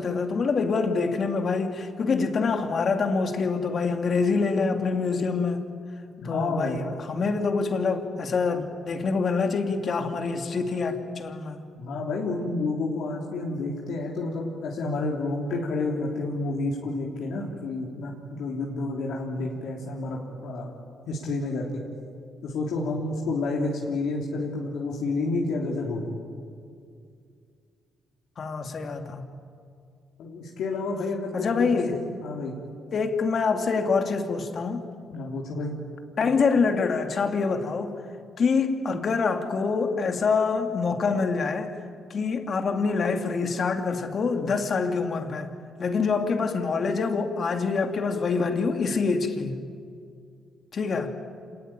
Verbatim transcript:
था, तो मतलब एक बार देखने में भाई, क्योंकि जितना हमारा था मोस्टली वो तो भाई अंग्रेजी ले गए अपने म्यूजियम में, तो हाँ भाई भाई। हमें भी तो कुछ मतलब ऐसा देखने को मिलना चाहिए कि क्या हमारी हिस्ट्री थी एक्चुअल में। हाँ भाई, उन लोगों को आज भी हम देखते हैं तो मतलब ऐसे हमारे रोंगटे खड़े हो जाते हैं उन मूवीज को देख के ना, कि इतना जो युद्ध वगैरह हम देखते हैं ऐसा हमारा हिस्ट्री में जाके, तो सोचो हम उसको लाइव एक्सपीरियंस करें तो मतलब वो फीलिंग ही क्या गजब होगी। हाँ सही बात था। अब इसके अलावा भाई अगर अच्छा तुमको भाई, किसी, हाँ भाई। एक मैं आपसे एक और चीज़ पूछता हूँ, हाँ पूछो भाई। टाइम से रिलेटेड है। अच्छा आप ये बताओ कि अगर आपको ऐसा मौका मिल जाए कि आप अपनी लाइफ रीस्टार्ट कर सको दस साल की उम्र पे, लेकिन जो आपके पास नॉलेज है वो आज भी आपके पास वही वाली हो इसी एज की, ठीक है,